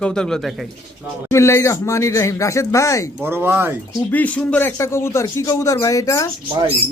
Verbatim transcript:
কবুতরগুলো দেখাই। বিসমিল্লাহির রহমানির রহিম। রাশেদ ভাই, বড় ভাই, খুবই সুন্দর একটা কবুতর। কি কবুতর ভাই এটা? ভাই